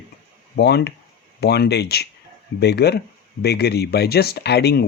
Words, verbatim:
bond, bondage, beggar, beggary. By just adding